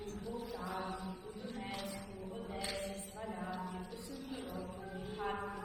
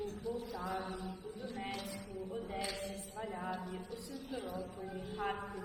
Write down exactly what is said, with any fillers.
Полтаві, у Донецьку, Одесі, Сваляві, у Симферополі, Харкові,